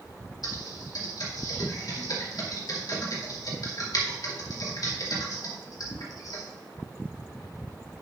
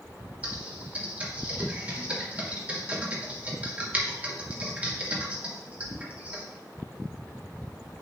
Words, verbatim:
(no speech)